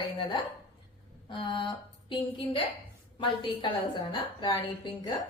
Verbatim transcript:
പറയുന്നത് പിങ്കിന്റെ multi colours ആണ്. റാണി pink,